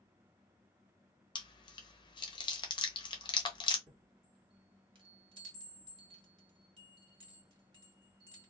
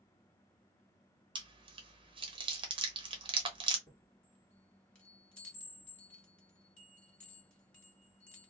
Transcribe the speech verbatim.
(no speech)